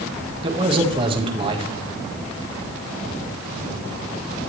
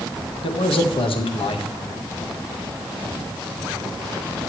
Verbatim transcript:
It was a pleasant life.